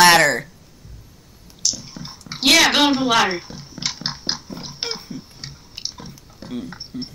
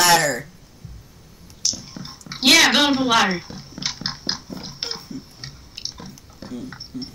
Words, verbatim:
ladder. Yeah, build up a ladder.